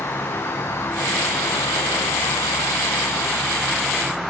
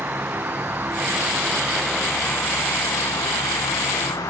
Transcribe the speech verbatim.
(no speech)